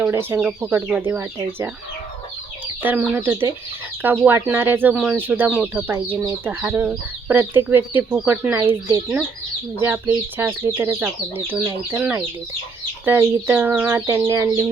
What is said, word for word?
एवढ्या शेंगा फुकटमध्ये वाटायच्या. तर म्हणत होते का वाटणाऱ्याचं मनसुद्धा मोठं पाहिजे, नाही तर हर प्रत्येक व्यक्ती फुकट नाहीच देत ना, म्हणजे आपली इच्छा असली तरच आपण देतो, नाही तर नाही देत. तर इथं त्यांनी आणली